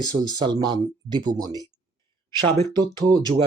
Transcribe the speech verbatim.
সালমান দীপুমণি। সাবেক তথ্য যোগাযোগ